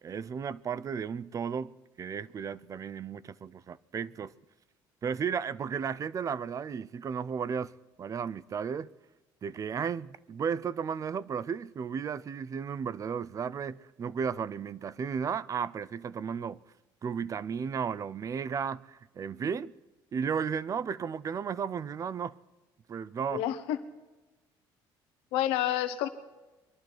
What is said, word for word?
es una parte de un todo que debes cuidarte también en muchos otros aspectos. Pero sí, la- porque la gente, la verdad, y sí conozco varias, varias amistades, de que, ay, puede estar tomando eso, pero sí, su vida sigue siendo un verdadero desastre, no cuida su alimentación ni nada, ah, pero sí está tomando tu vitamina o la omega, en fin, y luego dicen, no, pues como que no me está funcionando, pues no. Bueno, es como